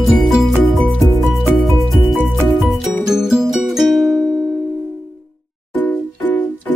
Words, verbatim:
(no speech)